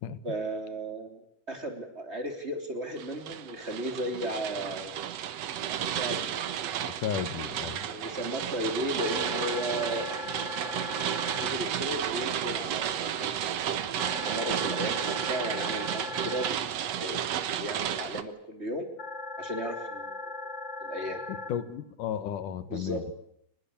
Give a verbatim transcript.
فاخد عرف يأسر واحد منهم ويخليه زي ع- ساعد ليه. ساعد لي اه. وسماه فرايداي لان هو قدر يتولد ويمشي في مرة في الأيام حتى يعني كده بي- بيعمل علامة كل يوم عشان يعرف ال- الأيام. التوقيت اه اه اه تمام. بالظبط.